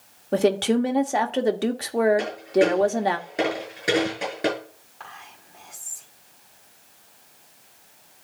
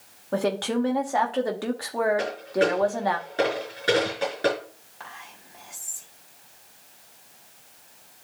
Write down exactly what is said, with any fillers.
Within two minutes after the Duke's word, dinner was announced.